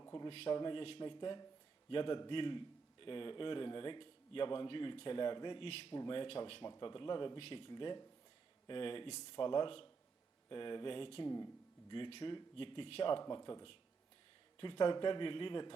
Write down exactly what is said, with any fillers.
kuruluşlarına geçmekte ya da dil e, öğrenerek yabancı ülkelerde iş bulmaya çalışmaktadırlar ve bu şekilde e, istifalar e, ve hekim göçü gittikçe artmaktadır. Türk Tabipler Birliği ve